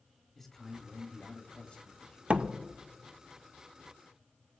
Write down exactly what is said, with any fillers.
ist kein Ventilator.